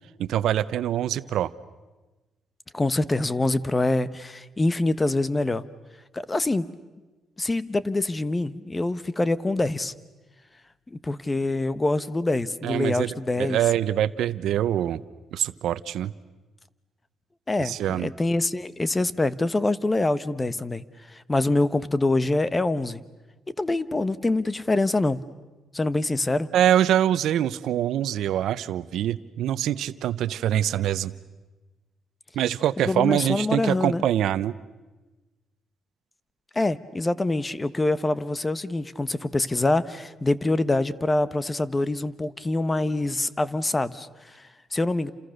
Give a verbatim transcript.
Então vale a pena o onze Pro. Com certeza, o onze Pro é infinitas vezes melhor. Assim, se dependesse de mim, eu ficaria com o dez. Porque eu gosto do dez, do É, mas layout do ele, é, dez. ele vai perder o, o suporte, né? Esse É, é, ano. tem esse, esse aspecto. Eu só gosto do layout do dez também. Mas o meu computador hoje é, é onze. E também, pô, não tem muita diferença não. Sendo bem sincero. É, eu já usei uns com onze, eu acho, ouvi. Não senti tanta diferença mesmo. Mas de O qualquer forma, problema é a só a gente tem memória que RAM, né? acompanhar, né? É, exatamente. O que eu ia falar pra você é o seguinte: quando você for pesquisar, dê prioridade para processadores um pouquinho mais avançados. Se eu não me